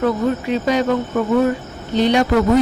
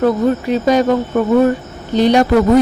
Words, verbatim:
প্রভুর কৃপা এবং প্রভুর লীলা প্রভুই